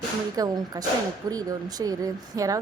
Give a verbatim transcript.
முடிக்க உன் கஷ்டம் எனக்கு புரியுது, ஒரு நிமிஷம் இரு. யாராவது